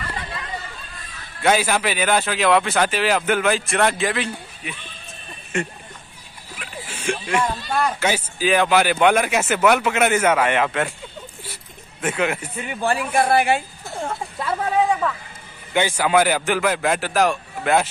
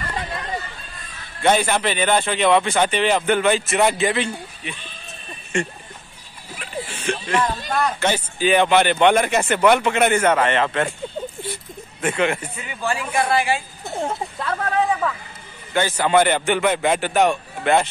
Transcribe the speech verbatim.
Guys यहाँ पे निराश हो गया वापस आते हुए अब्दुल भाई चिराग गेमिंग। गाइस ये हमारे बॉलर कैसे बॉल पकड़ा नहीं जा रहा है यहाँ पर, देखो गाइस फिर भी बॉलिंग कर रहा है गाइस। चार बॉल है गाइस हमारे अब्दुल भाई बैट होता बैट